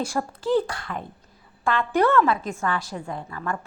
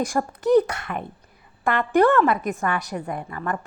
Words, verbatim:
এসব কি খাই তাতেও আমার কিছু আসে যায় না। আমার